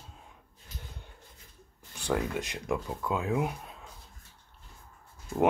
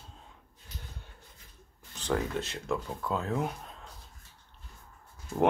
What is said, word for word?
Zajdę się do pokoju.